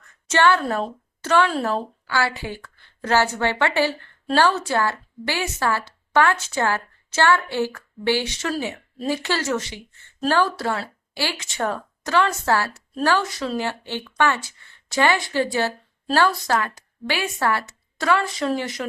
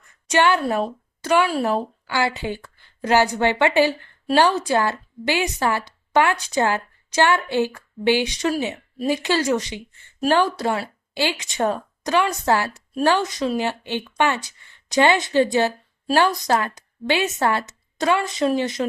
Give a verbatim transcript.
ચાર નવ ત્રણ નવ આઠ એક, રાજભાઈ પટેલ નવ ચાર બે સાત પાંચ ચાર ચાર એક બે શૂન્ય, નિખિલ જોશી નવ ત્રણ એક છ ત્રણ સાત નવ શૂન્ય એક પાંચ, જયેશ ગજ્જર નવ સાત બે સાત ત્રણ શૂન્ય શૂન્ય